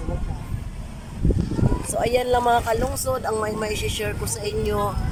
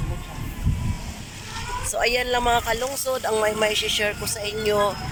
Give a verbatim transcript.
So ayan lang mga kalungsod ang may may share ko sa inyo.